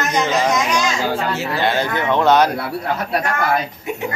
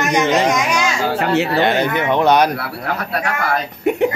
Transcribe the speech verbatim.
Xong việc rồi. Siêu hữu lên. Làm biết hết đất rồi.